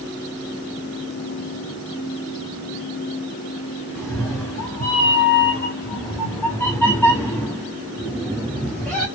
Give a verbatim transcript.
(no speech)